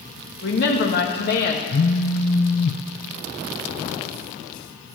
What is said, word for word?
Remember my command.